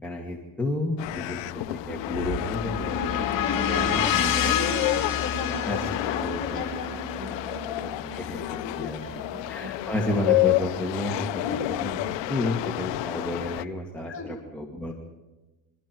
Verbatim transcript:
Karena itu bikin seperti kayak keburu aja nih, istilahnya ngasih tahu oke siap. Makasih banget buat waktunya, sampai ketemu. Iya, kita bisa ngobrolin lagi masalah sirup gobak.